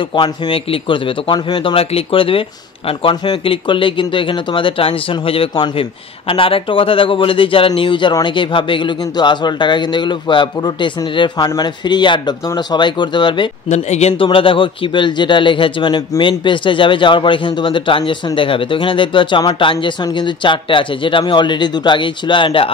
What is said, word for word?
কনফার্মে ক্লিক করে দেবে। তো কনফার্মে তোমরা ক্লিক করে দেবে, আর কনফার্মে ক্লিক করলেই কিন্তু এখানে তোমাদের ট্রানজ্যাকশন হয়ে যাবে কনফার্ম। অ্যান্ড আর একটা কথা দেখো বলে দিই, যারা নিউ ইউজার অনেকেই ভাববে এগুলো কিন্তু আসল টাকা, কিন্তু এগুলো পুরো টেস্টনেটের ফান্ড, মানে ফ্রি এয়ারড্রপ, তোমরা সবাই করতে পারবে। দেন এগেন তোমরা দেখো কিপেল যেটা লেখা আছে, মানে মেন পেজটা যাবে, যাওয়ার পরে এখানে তোমাদের ট্রানজ্যাকশন দেখাবে। তো এখানে দেখতে পাচ্ছ আমার ট্রানজ্যাকশন কিন্তু চারটে আছে, যেটা আমি অলরেডি দুটো আগেই ছিল। অ্যান্ড